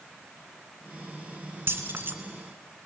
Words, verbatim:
(no speech)